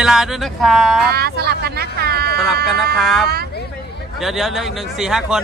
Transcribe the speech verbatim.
เวลาด้วยนะครับสลับกันนะคะสลับกันนะครับเดี๋ยวเดี๋ยวเหลืออีกหนึ่งสี่ห้าคน